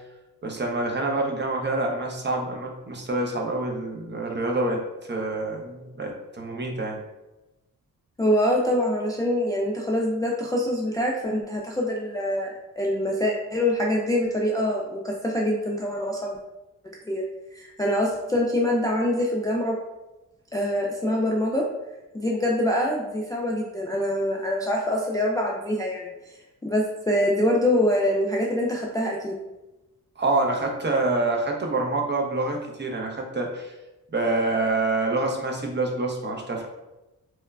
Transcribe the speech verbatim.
بس لما دخلنا بقى في الجامعة كده لا، ناس صعب، مستوى صعب أوي. الرياضة بقت بقت مميتة يعني. هو اه طبعا، علشان يعني انت خلاص ده التخصص بتاعك، فانت هتاخد ال- المسائل والحاجات دي بطريقة مكثفة جدا طبعا، وأصعب بكتير. أنا أصلا في مادة عندي في الجامعة آه، اسمها برمجة. دي بجد بقى دي صعبة جدا، أنا أنا مش عارفة أصلا يا رب أعديها يعني. بس آه، دي برضه من الحاجات اللي انت خدتها أكيد. اه انا خدت خدت برمجة بلغات كتير. انا خدت بلغة اسمها سي بلس بلس، معرفش تعرف.